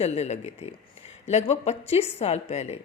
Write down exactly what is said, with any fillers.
चलने लगे थे। लगभग पच्चीस साल पहले